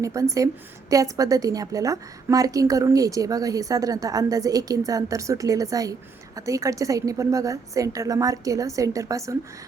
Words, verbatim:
पण सेम त्याच पद्धतीने आपल्याला मार्किंग करून घ्यायचे. बघा हे साधारणतः अंदाजे एक इंच अंतर सुटलेलंच आहे. आता इकडच्या साईडने पण बघा सेंटरला मार्क केलं, सेंटरपासून